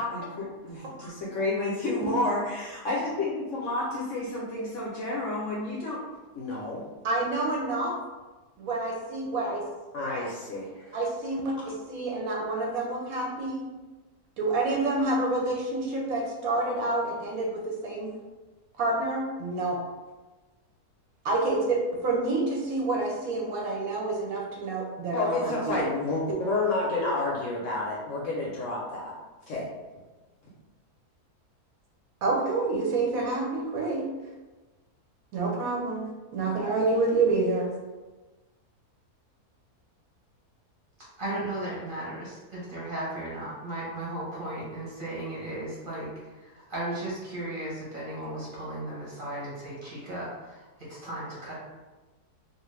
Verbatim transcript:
I'll disagree with you more. I just think it's a lot to say something so general when you don't know. I know enough when I see what I see. I see. I see what I see, and not one of them look happy. Do any of them have a relationship that started out and ended with the same partner? No. I can, for me to see what I see and what I know is enough to know that. Well, it's okay. We're not going to argue about it. We're going to drop that. Okay. Okay, you think they're happy? Great. No problem. Not going to argue with you either. I don't know that it matters if they're happy or not. My my whole point in saying it is, like, I was just curious if anyone was pulling them aside and say, Chica, it's time to cut